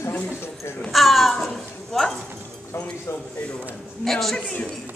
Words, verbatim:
Tony sold potato. Um, what? Tony sold potato land. No, actually.